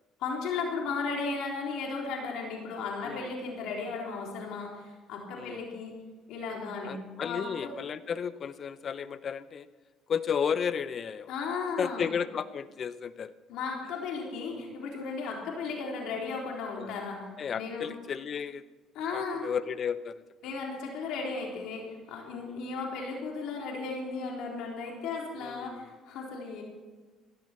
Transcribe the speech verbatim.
ఫంక్షన్‌లప్పుడు బా రెడీ అయినా గానీ ఏదో ఒకటి అంటారండి. ఇప్పుడు అన్న హ్మ్. పెళ్ళికి ఇంత రెడీ అవ్వడం అవసరమా? అక్క హ్మ్. పెళ్ళికి ఇలాగా అని. అన్ మళ్ళీ, ఆహ్, సో మళ్ళంటారు కొన్ని కొన్ని సార్లు ఏమంటారంటే, కొంచెం ఓవర్‌గా రెడీ అయ్యావు. అది ఆ! కూడా కామెంట్ చేస్తుంటారు. మా అక్క పెళ్ళికి ఇప్పుడు చూడండి అక్క పెళ్ళికి ఎవరైనా రెడీ అవ్వకుండా హ్మ్. ఉంటారా? అంటే అక్క నేను పెళ్ళికి చెల్లి ఆ! కాకుండా ఎవరు రెడీ అవుతారు చెప్పండి? నేనంత చక్కగా రెడీ అయితే ఆహ్, ఇన్ ఈమె పెళ్లి కూతురులా రెడీ అయింది అన్నారు. నన్నైతే అసలా హ్మ్. అసలు